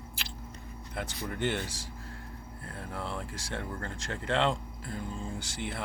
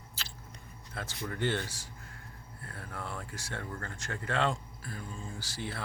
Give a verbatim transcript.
that's what it is. And uh, like I said, we're going to check it out and we'll see how